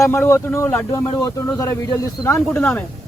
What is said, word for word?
అమ్మడు పోతుండు, లడ్డు అమ్మడు పోతుండు. సరే వీడియోలు తీస్తున్నా అనుకుంటున్నామే.